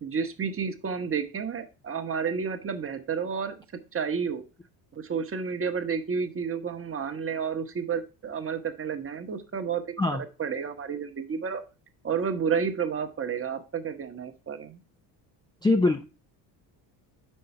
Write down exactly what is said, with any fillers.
जिस भी चीज़ को हम देखें वह हमारे लिए मतलब बेहतर हो और सच्चाई हो। सोशल मीडिया पर देखी हुई चीज़ों को हम मान लें और उसी पर अमल करने लग जाएँ तो उसका बहुत एक हाँ। फ़र्क पड़ेगा हमारी ज़िंदगी पर और वह बुरा ही प्रभाव पड़ेगा। आपका क्या कहना है इस बारे में? जी, बिल